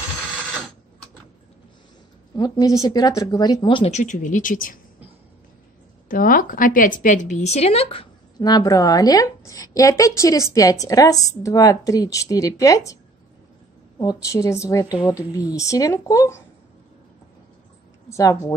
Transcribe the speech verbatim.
Вот мне здесь оператор говорит, можно чуть увеличить. Так, опять пять бисеринок. Набрали. И опять через пять. Раз, два, три, четыре, пять. Вот через эту вот бисеринку заводим.